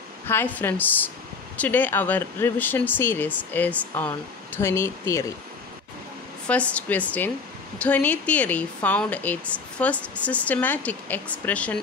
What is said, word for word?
Hi friends, today our revision series is on Dhwani theory. First question, Dhwani theory found its first systematic expression